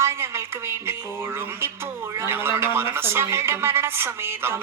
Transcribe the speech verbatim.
ഞങ്ങൾക്ക് വേണ്ടി ഇപ്പോഴും ഇപ്പോഴും ഞങ്ങളുടെ മരണസമയത്തും